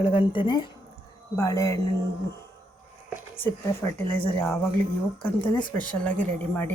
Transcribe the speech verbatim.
ಬೆಳಗಂತಲೇ ಬಾಳೆಹಣ್ಣು ಸಿಪ್ಪೆ ಫರ್ಟಿಲೈಸರ್ ಯಾವಾಗಲೂ ಇವಕ್ಕಂತಲೇ ಸ್ಪೆಷಲಾಗಿ ರೆಡಿ ಮಾಡಿ